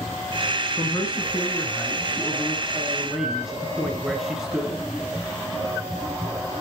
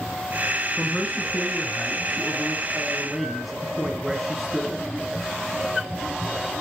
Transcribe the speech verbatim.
From her superior height, she overlooked all the lanes at the point where she stood.